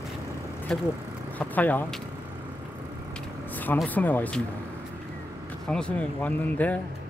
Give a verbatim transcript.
태국 파타야 산호섬에 와 있습니다. 산호섬에 왔는데